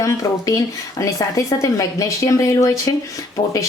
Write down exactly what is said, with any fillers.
protein અને સાથે સાથે મેગ્નેશિયમ રહેલું હોય છે, પોટેશિયમ